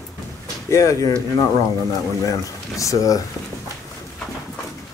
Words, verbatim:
Yeah, you're, you're not wrong on that one, man. It's, uh,